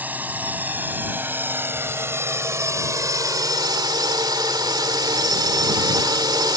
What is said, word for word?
(no speech)